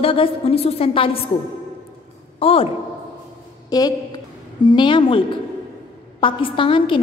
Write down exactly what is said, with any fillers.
अगस्त उन्नीस सौ सैंतालीस को, और एक नया मुल्क पाकिस्तान के